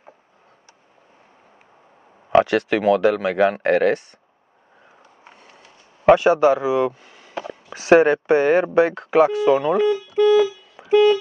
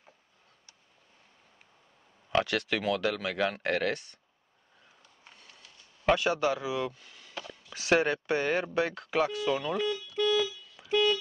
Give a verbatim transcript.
acestui model Megane R S. Așadar, S R P airbag, claxonul,